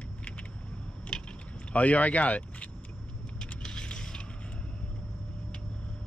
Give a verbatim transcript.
Oh, yeah, I got it.